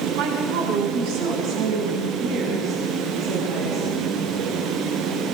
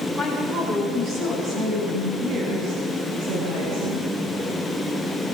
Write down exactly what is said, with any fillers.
My father will be so excited when he hears, said Tyson.